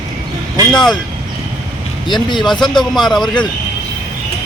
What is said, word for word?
முன்னாள் எம்பி வசந்தகுமார் அவர்கள்